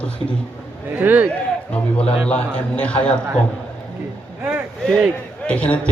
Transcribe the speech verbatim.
ফিরি ঠিক নবী বলে আল্লাহ এমনি হায়াত কম ঠিক এখানে